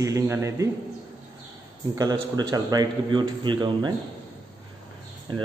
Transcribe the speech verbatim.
Ceiling అనేది ఇంక colours కూడా చాలా బ్రైట్గా బ్యూటిఫుల్గా ఉన్నాయి.